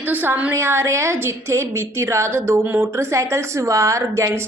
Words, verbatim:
ਤੋਂ ਸਾਹਮਣੇ ਆ ਰਿਹਾ ਹੈ, ਜਿੱਥੇ ਬੀਤੀ ਰਾਤ ਦੋ ਮੋਟਰਸਾਈਕਲ ਸਵਾਰ ਗੈਂਗਸਟਰ